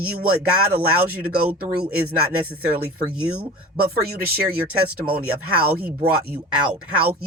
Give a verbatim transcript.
You, what God allows you to go through is not necessarily for you, but for you to share your testimony of how he brought you out, how